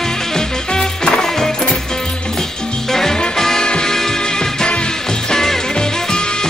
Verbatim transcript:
(no speech)